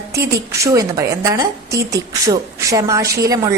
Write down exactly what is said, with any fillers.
തിദിക്ഷു എന്ന് പറയും. എന്താണ്? തിദിക്ഷു, ക്ഷമാശീലമുള്ള